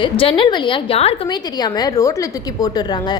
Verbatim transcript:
ஜன்னல் வழியா யாருக்குமே தெரியாம ரோட்ல தூக்கி போட்டுடுறாங்க.